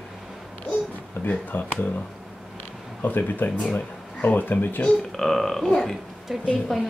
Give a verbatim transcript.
a bit tougher. How's the appetite? Good, right? How was temperature? Uh, okay. thirty-eight point one.